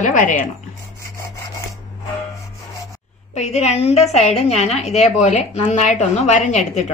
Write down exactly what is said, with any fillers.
വരയണം. അപ്പൊ ഇത് രണ്ട് സൈഡും ഞാൻ ഇതേപോലെ നന്നായിട്ടൊന്ന് വരഞ്ഞെടുത്തിട്ടുണ്ട്.